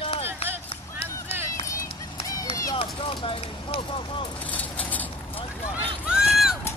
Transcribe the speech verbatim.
Good job, go, Bailey. Go, go, go. Nice one.